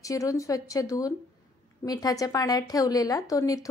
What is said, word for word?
चिरून स्वच्छ धुवून मिठाच्या पाण्यात ठेवलेला तो निथळून